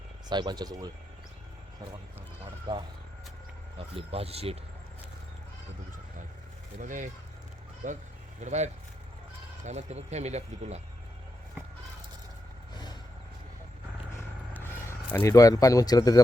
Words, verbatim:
साहेबांच्या जवळ सर्वांचा लाडका आपली बाजी शेट बघू शकता. हे बघ हे बघ इकडे बाहेर काय म्हणते बघ फॅमिली आपली तुला. आणि डोळ्याला पाणी म्हणशील त्याच्या